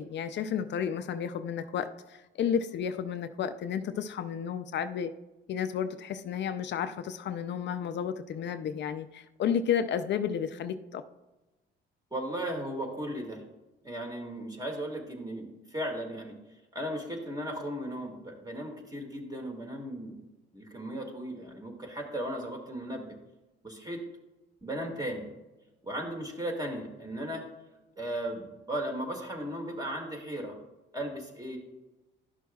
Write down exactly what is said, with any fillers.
يعني شايف إن الطريق مثلًا بياخد منّك وقت، اللبس بياخد منّك وقت، إن أنت تصحى من النوم ساعات ب في ناس برضه تحس إن هي مش عارفة تصحى من النوم مهما ضبطت المنبه، يعني قُل لي كده الأسباب اللي بتخلّيك تتأخر. والله هو كل ده، يعني مش عايز أقول لك إن فعلًا يعني أنا مشكلتي إن أنا أخُم نوم، ب بانام كتير جدًا وبانام لكمية طويلة، يعني ممكن حتى لو أنا ضبطت المنبه وصحيت بانام تاني، وعندي مشكلة تانية إن أنا آآ ب لمّا باصحى من النوم بيبقى عندي حيرة، ألبس إيه؟